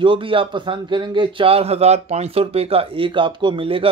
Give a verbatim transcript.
जो भी आप पसंद करेंगे चार हज़ार पाँच सौ रुपये का एक आपको मिलेगा।